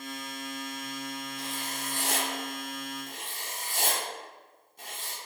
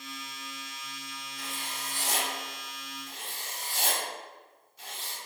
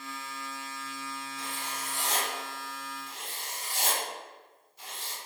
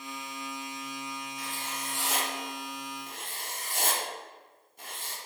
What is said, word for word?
(no speech)